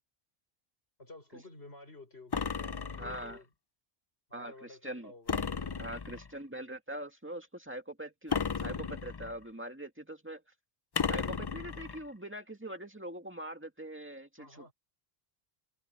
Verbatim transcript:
अच्छा, उसको कुछ बीमारी होती होगी। हाँ हाँ क्रिश्चियन। हाँ क्रिश्चियन बेल रहता है उसमें, उसको साइकोपैथ की साइकोपैथ रहता है, बीमारी रहती है तो उसमें साइकोपैथ नहीं रहता है कि वो बिना किसी वजह से लोगों को मार देते हैं, छुट हाँ छुट। हाँ